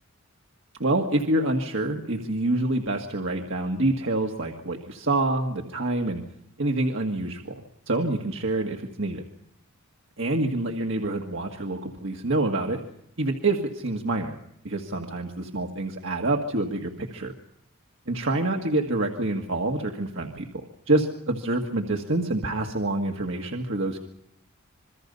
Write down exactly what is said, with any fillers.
Well, if you're unsure, it's usually best to write down details like what you saw, the time, and anything unusual. So you can share it if it's needed. And you can let your neighborhood watch or local police know about it, even if it seems minor, because sometimes the small things add up to a bigger picture. And try not to get directly involved or confront people. Just observe from a distance and pass along information for those